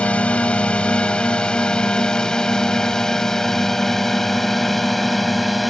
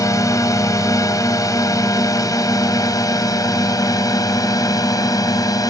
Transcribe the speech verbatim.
(no speech)